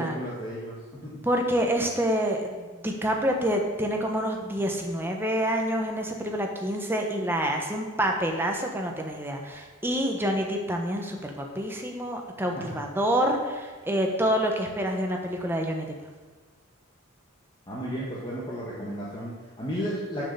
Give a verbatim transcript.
Porque este DiCaprio te, tiene como unos diecinueve años en esa película, quince, y la hace un papelazo que no tienes idea. Y Johnny Depp también, súper guapísimo, cautivador, eh, todo lo que esperas de una película de Johnny Depp. Ah, muy bien, pues bueno por la recomendación. A mí la,